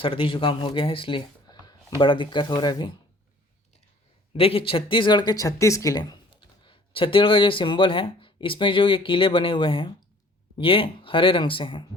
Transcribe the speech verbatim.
सर्दी जुकाम हो गया है, इसलिए बड़ा दिक्कत हो रहा है अभी। देखिए छत्तीसगढ़ के छत्तीस किले, छत्तीसगढ़ का जो सिंबल है इसमें जो ये किले बने हुए हैं ये हरे रंग से हैं।